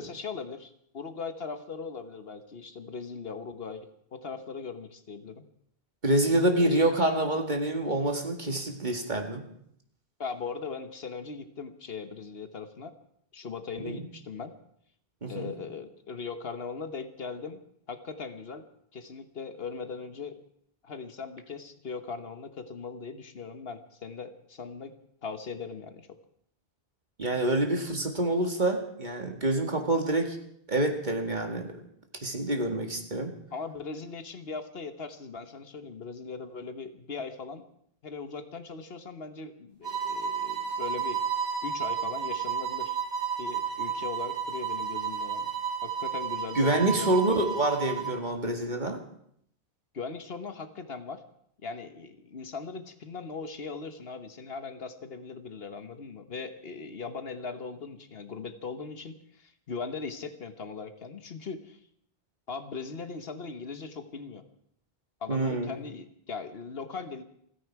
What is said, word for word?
mesela şey olabilir. Uruguay tarafları olabilir belki. İşte Brezilya, Uruguay. O tarafları görmek isteyebilirim. Brezilya'da bir Rio Karnavalı deneyimim olmasını kesinlikle isterdim. Ya bu arada ben iki sene önce gittim şeye Brezilya tarafına. Şubat ayında gitmiştim ben. Hı hı. Ee, Rio Karnavalı'na denk geldim. Hakikaten güzel. Kesinlikle ölmeden önce her insan bir kez Rio Karnavalı'na katılmalı diye düşünüyorum ben. Seni de sana da tavsiye ederim yani çok. Yani öyle bir fırsatım olursa yani gözüm kapalı direkt evet derim yani. Kesinlikle görmek isterim. Ama Brezilya için bir hafta yetersiz. Ben sana söyleyeyim. Brezilya'da böyle bir, bir ay falan hele uzaktan çalışıyorsan bence eee, böyle bir üç ay falan yaşanılabilir bir ülke olarak duruyor benim gözümde yani. Hakikaten güzel duruyor. Güvenlik sorunu var diye biliyorum ama Brezilya'da. Güvenlik sorunu hakikaten var. Yani e, insanların tipinden de o şeyi alıyorsun abi. Seni her an gasp edebilir birileri anladın mı? Ve e, yaban ellerde olduğun için yani gurbette olduğun için güvende de hissetmiyorsun tam olarak kendini. Çünkü abi Brezilya'da insanlar İngilizce çok bilmiyor. Adamların Hmm. kendi yani lokal dil